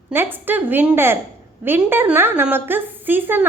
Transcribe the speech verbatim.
Next winter. விண்டர்னால் நமக்கு season